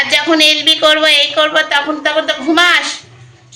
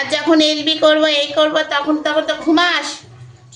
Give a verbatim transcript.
যখন এলবি করবো এই করবো তখন তখন তো ঘুমাস।